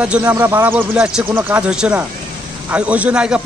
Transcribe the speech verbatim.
জন্য আমরা বাড়াবো বলে আসছে, কোনো কাজ হচ্ছে না। আর ওই জন্য